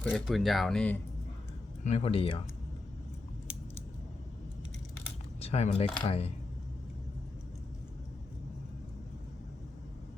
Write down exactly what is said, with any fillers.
คือไอ้ปืนยาวนี่ไม่พอดีเหรอใช่มันเล็กไป